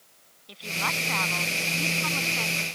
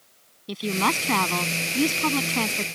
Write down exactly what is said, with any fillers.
If you must travel, use public transportation.